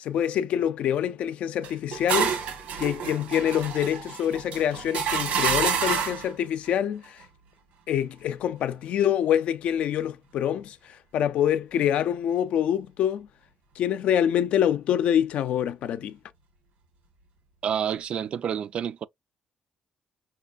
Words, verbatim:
se puede decir que lo creó la inteligencia artificial, que quien tiene los derechos sobre esa creación es quien creó la inteligencia artificial, eh, es compartido o es de quien le dio los prompts para poder crear un nuevo producto. ¿Quién es realmente el autor de dichas obras para ti? Ah, excelente pregunta, Nicolás.